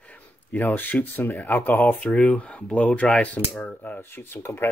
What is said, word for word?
you know, shoot some alcohol through, blow dry some, or uh, shoot some compressed